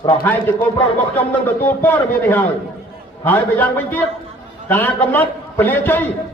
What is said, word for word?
ប្រហែលជាកូនប្រុសរបស់ខ្ញុំនឹងទទួលព័ត៌មាននេះហើយហើយបើយ៉ាងវិញទៀតការកំណត់ពលាជ័យ